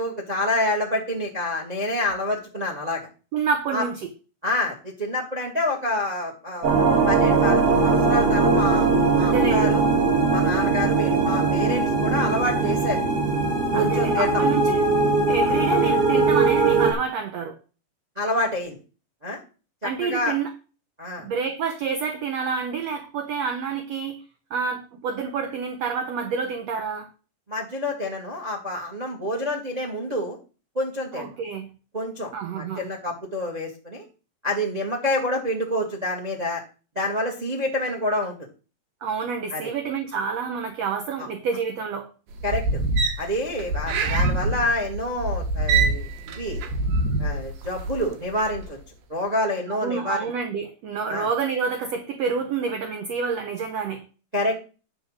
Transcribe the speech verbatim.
నువ్వు చాలా ఏళ్ల బట్టి నీకా నేనే అలవరుచుకున్నాను అలాగా. చిన్నప్పటి ఆహ్, నుంచి. ఆ! ఇది చిన్నప్పుడంటే ఒక ఆహ్, పన్నెండు, పదమూడు సంవత్సరాల తర్వాత మా మా అదేలెండి. అమ్మగారు, మా నాన్నగారు వీళ్ళు మా పేరెంట్స్ కూడా అలవాటు చేశారు. కూర్చొని అదేలే. తినడం. అప్పటినుంచి ఎవ్రీడే మీరు తినటం అనేది మీకు అలవాటంటారు. అలవాటయింది. ఆ! అంటే ఇది చక్కగా తిన్న ఆ! బ్రేక్‌ఫాస్ట్ చేసాక తినాలా అండి? లేకపోతే అన్నానికి ఆహ్, పొద్దున పూట తినిన తర్వాత మధ్యలో తింటారా? మధ్యలో తినను. ఆ ప అన్నం భోజనం తినే ముందు కొంచెం తింటాం. ఓకే. కొంచెం ఆహ్, ఆహాహా! చిన్న కప్పుతో వేసుకొని, అది నిమ్మకాయ కూడా పిండుకోవచ్చు దాని మీద. దానివల్ల సి విటమిన్ కూడా ఉంటుంది. అవునండి. సి అది. విటమిన్ చాలా మనకి అవసరం ఆ! నిత్య జీవితంలో. కరెక్ట్. అది అది దానివల్ల ఎన్నో ఆహ్, ఇవి ఆహ్, జబ్బులు నివారించొచ్చు. రోగాలు ఎన్నో అవును. నివారి అవునండి. నో ఆ! రోగ నిరోధక శక్తి పెరుగుతుంది విటమిన్ సి వల్ల నిజంగానే. కరెక్ట్.